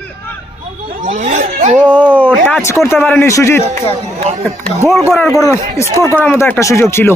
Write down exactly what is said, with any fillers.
ও touch করতে পারেনি সুজিত, গোল করার স্কোর করার মতো একটা সুযোগ ছিল।